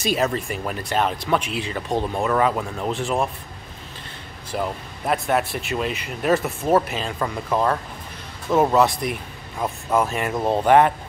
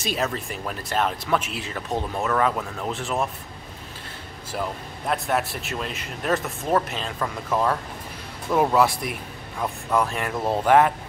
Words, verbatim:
see everything when it's out. It's much easier to pull the motor out when the nose is off. So that's that situation. There's the floor pan from the car. A little rusty. I'll, I'll handle all that.